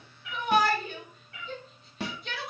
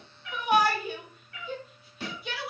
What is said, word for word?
Who are you? Get, get away